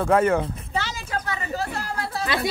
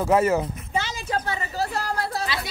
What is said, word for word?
Gallo. Dale, chaparro, ¿cómo se va a pasar? Así.